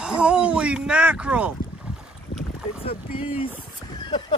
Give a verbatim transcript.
Holy mackerel! It's a beast!